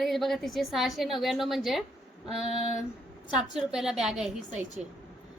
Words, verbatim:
हे बघा तिचे सहाशे नव्याण्णव म्हणजे सातशे रुपयाला बॅग आहे ही साईजची.